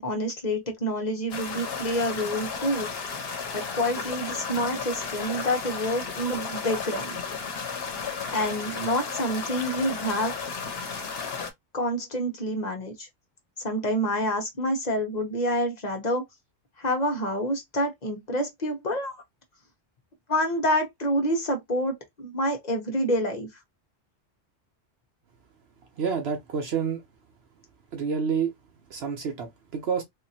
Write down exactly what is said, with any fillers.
Honestly, technology would be play a role too, like quietly the smart system that work in the background and not something you have constantly manage. Sometime I ask myself, would be I rather have a house that impress people, one that truly support my everyday life? Yeah, that question really sums it up because